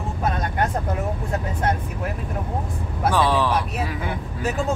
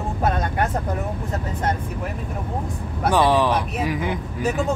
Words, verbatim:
Para la casa, pero luego me puse a pensar, si voy en microbús, va a no. ser espagueti. Uh-huh. No es como